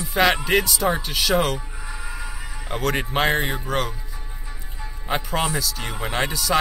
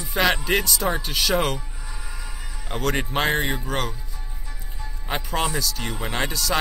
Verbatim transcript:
fat did start to show, I would admire your growth. I promised you when I decided